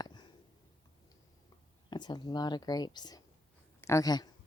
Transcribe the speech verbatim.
That's a lot of grapes. Okay.